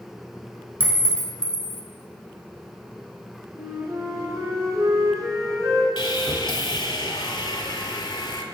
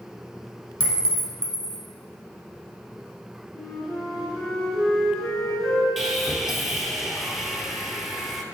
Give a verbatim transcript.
(no speech)